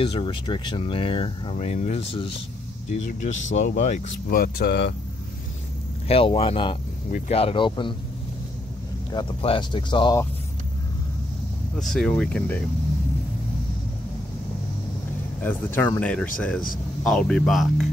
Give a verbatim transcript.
is a restriction there. I mean, this is these are just slow bikes, but uh, hell, why not? We've got it open, got the plastics off. Let's see what we can do. As the Terminator says, I'll be back.